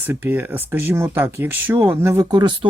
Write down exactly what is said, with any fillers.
В принципі, скажімо так, якщо не використовувати